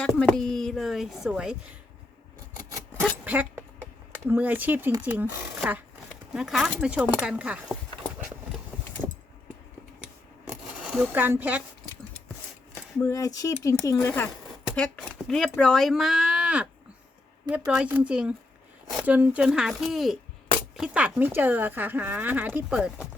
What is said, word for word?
กมาดีเลยสวยแพ็คมืออาชีพจริงๆค่ะนะคะมาชมกันค่ะดูการแพ็คมืออาชีพจริงๆเลยค่ะแพ็คเรียบร้อยมากเรียบร้อยจริงๆจนจนหาที่ที่ตัดไม่เจอค่ะหาหาที่เปิด